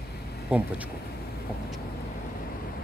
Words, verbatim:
помпочку. помпочку.